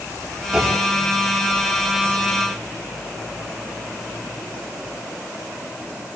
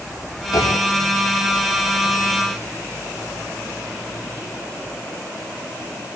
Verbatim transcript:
(no speech)